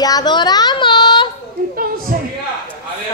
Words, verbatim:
¡Te adoramos! Entonces...